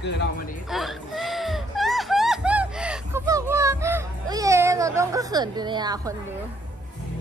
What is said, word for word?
คือเรามาดิเขาบอกว่าเอ้ยเราต้องก็เขินอยู่เลยอ่ะคนดู